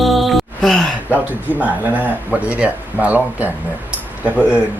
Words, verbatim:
เราถึงที่หมายแล้วนะฮะวันนี้เนี่ยมาล่องแก่งเนี่ยแต่เผอิญ